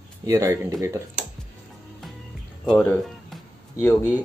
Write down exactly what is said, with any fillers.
ये right indicator, और ये होगी